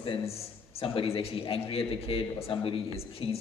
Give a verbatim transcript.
Since somebody's actually angry at the kid or somebody is pleased